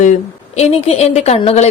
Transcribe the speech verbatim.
എനിക്ക് എന്റെ കണ്ണുകളെ